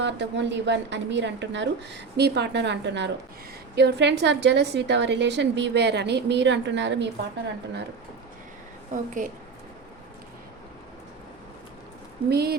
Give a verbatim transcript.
Are the only one అని మీరు అంటున్నారు, మీ పార్ట్నర్ అంటున్నారు. Your friends are jealous with our relation, be wear అని మీరు అంటున్నారు, మీ పార్ట్నర్ అంటున్నారు. ఓకే, మీ